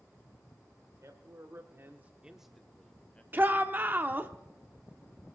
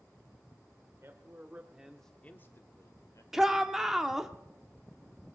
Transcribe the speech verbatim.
Kepler repents instantly. Come on!